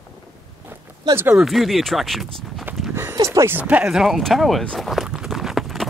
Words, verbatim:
Let's go review the attractions. This place is better than Alton Towers.